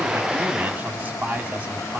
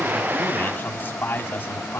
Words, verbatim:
Really, from spice as a